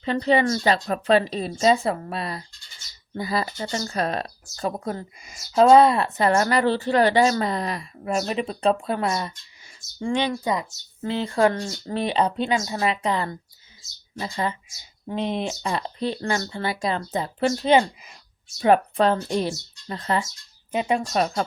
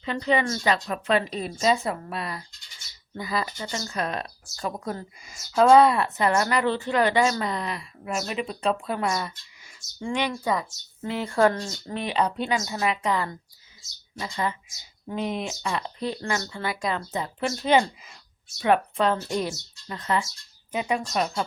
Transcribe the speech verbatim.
เพื่อนๆจากแพลตฟอร์มอื่นก็ส่งมานะคะก็ต้องขอขอบพระคุณเพราะว่าสาระน่ารู้ที่เราได้มาเราไม่ได้ไปก๊อปเข้ามาเนื่องจากมีคนมีอภินันทนาการนะคะมีอภินันทนาการจากเพื่อนๆแพลตฟอร์มอื่นนะคะจะต้องขอขอบ